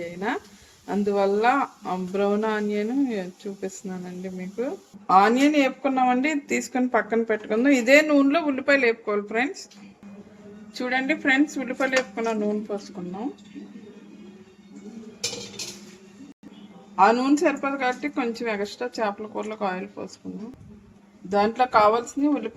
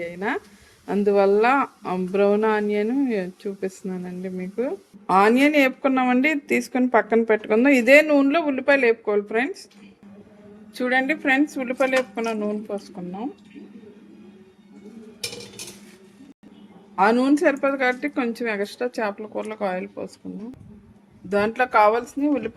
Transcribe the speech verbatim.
అయినా, అందువల్ల brown onion చూపిస్తున్నానండి మీకు. ఆనియన్ వేపుకున్నామండి, తీసుకొని పక్కన పెట్టుకుందాం. ఇదే నూనెలో ఉల్లిపాయలు వేపుకోవాలి ఫ్రెండ్స్. చూడండి ఫ్రెండ్స్, ఉల్లిపాయలు వేపుకున్న నూనె పోసుకున్నాం. ఆ నూనె సరిపోదు కాబట్టి కొంచెం ఎక్స్ట్రా చేపల కూరలకు ఆయిల్ పోసుకున్నాం. దాంట్లో కావాల్సినవి ఉల్లిపాయ